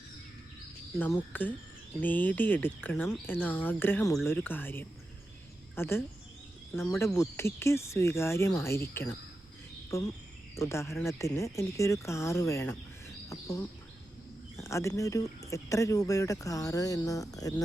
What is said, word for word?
നമുക്ക് നേടിയെടുക്കണം എന്നാഗ്രഹമുള്ളൊരു കാര്യം അത് നമ്മുടെ ബുദ്ധിക്ക് സ്വീകാര്യമായിരിക്കണം. ഇപ്പം ഉദാഹരണത്തിന് എനിക്കൊരു കാറ് വേണം. അപ്പം അതിനൊരു എത്ര രൂപയുടെ കാറ് എന്ന എന്ന